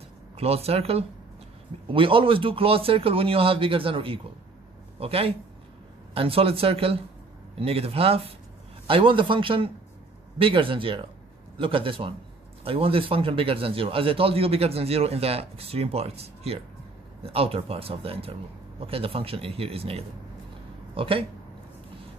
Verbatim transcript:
closed circle. We always do closed circle when you have bigger than or equal, okay? And solid circle, negative half. I want the function bigger than zero. Look at this one. I want this function bigger than zero. As I told you, bigger than zero in the extreme parts here, the outer parts of the interval. Okay, the function here is negative. Okay?